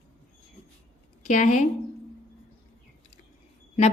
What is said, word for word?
क्या है?